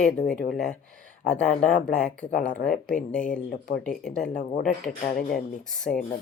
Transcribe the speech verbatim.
ചെയ്ത് വരൂലേ, അതാണ് ആ ബ്ലാക്ക് കളറ്. പിന്നെ എല്ലുപൊടി ഇതെല്ലാം കൂടെ ഇട്ടിട്ടാണ് ഞാൻ മിക്സ് ചെയ്യുന്നത്.